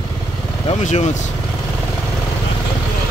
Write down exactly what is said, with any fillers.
Vamos juntos.